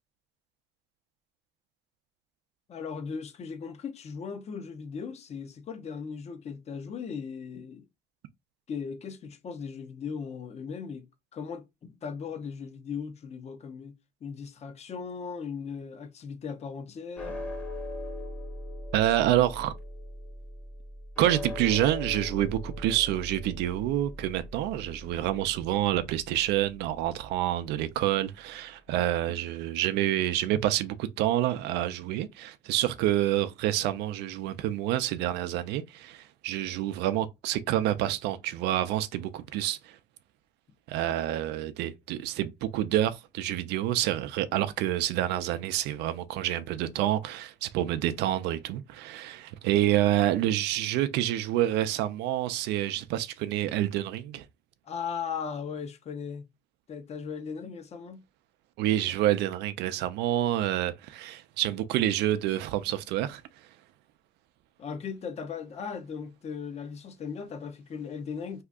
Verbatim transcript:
Alors, de ce que j'ai compris, tu joues un peu aux jeux vidéo. C'est, c'est quoi le dernier jeu auquel tu as joué et qu'est- qu'est-ce que tu penses des jeux vidéo en eux-mêmes et comment tu abordes les jeux vidéo? Tu les vois comme une une distraction, une euh, activité à part entière? Euh, alors, quand j'étais plus jeune, je jouais beaucoup plus aux jeux vidéo que maintenant. Je jouais vraiment souvent à la PlayStation en rentrant de l'école. Euh, je- j'aimais, j'aimais passer beaucoup de temps là à jouer. C'est sûr que récemment, je joue un peu moins ces dernières années. Je joue vraiment, c'est comme un passe-temps. Tu vois, avant, c'était beaucoup plus, euh, des, de- c'était beaucoup d'heures de jeux vidéo. C'est, alors que ces dernières années, c'est vraiment quand j'ai un peu de temps, c'est pour me détendre et tout. Et euh, le jeu que j'ai joué récemment, c'est, je sais pas si tu connais Elden Ring. Ah ouais, je connais. T'as, t'as joué à Elden Ring récemment? Oui, j'ai joué à Elden Ring récemment. Euh, j'aime beaucoup les jeux de From Software. Ah, ok, t'as t'as pas... Ah, donc euh, la licence t'aimes bien, t'as pas fait que le Elden Ring.